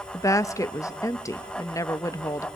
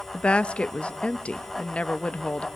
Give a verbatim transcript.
The basket was empty and never would hold